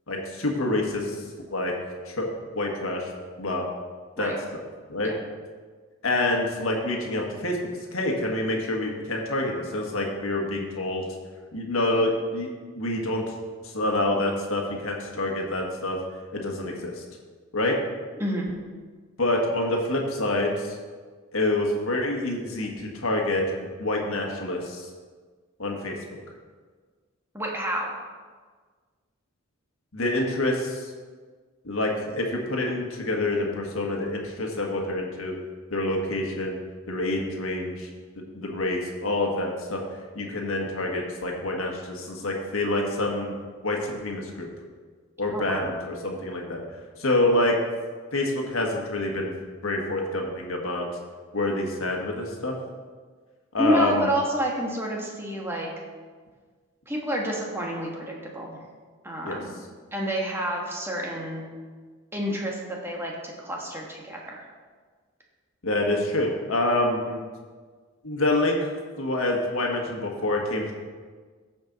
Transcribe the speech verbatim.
like super racist, like tr white trash, blah, that right. stuff, right? Yeah. And like reaching out to Facebook, it's, hey, can we make sure we can't target this? So it's like we were being told, you know, we don't allow that stuff, you can't target that stuff, it doesn't exist, right? Mm-hmm. But on the flip side, it was very easy to target white nationalists on Facebook. Wait, how? The interests, like if you're putting together the persona, the interests of what they're into, their location, their age range, the, the race, all of that stuff, you can then target like white nationalists. It's like they like some white supremacist group or band or something like that. So like Facebook hasn't really been very forthcoming about where they stand with this stuff. Um, no, but also I can sort of see like people are disappointingly predictable. Um, yes. And they have certain interests that they like to cluster together. That is true. Um, the link, as I mentioned before, came